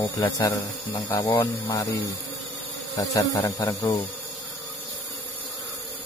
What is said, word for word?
Mau belajar tentang tawon, mari belajar bareng-bareng bro.